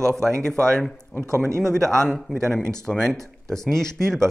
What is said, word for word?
darauf reingefallen und kommen immer wieder an mit einem Instrument, das nie spielbar